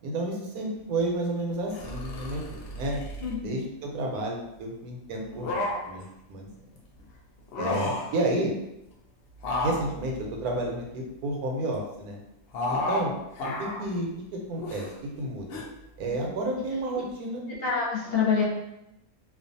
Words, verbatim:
Então isso sempre foi mais ou menos assim, entendeu? É, desde que eu trabalho, eu me entendo por gente, como é que é. E aí, recentemente eu tô trabalhando aqui por home office, né. Então, o que que que que acontece, o que que muda? Eh, agora eu tenho uma rotina Você tá você trabalha